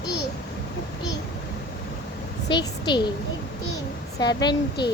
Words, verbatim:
fifty, sixty, seventy.